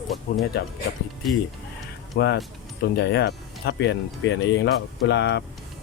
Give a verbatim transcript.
กฎพวกนี้จะจะผิดที่ว่าส่วนใหญ่ถ้าเปลี่ยนเปลี่ยนเองแล้วเวลา